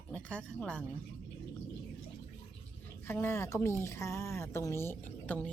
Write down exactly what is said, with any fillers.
นะคะข้างหลังข้างหน้าก็มีค่ะตรงนี้ตรงนี้